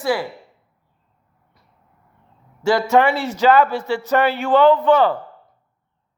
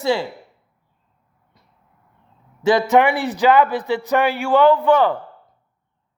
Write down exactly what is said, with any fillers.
Listen, the attorney's job is to turn you over.